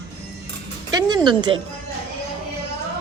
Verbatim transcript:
깻잎 논쟁.